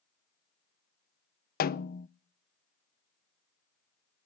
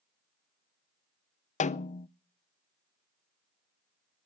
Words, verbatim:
(no speech)